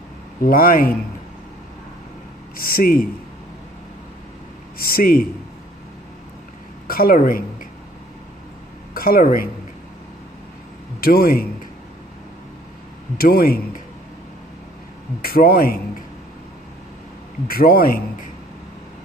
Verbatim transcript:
line, C, C, coloring, coloring, doing, doing, drawing, drawing,